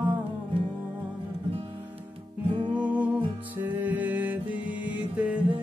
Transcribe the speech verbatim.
মুছে দিতে